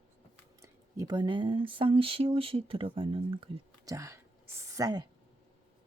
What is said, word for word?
이번엔 쌍시옷이 들어가는 글자 쌀.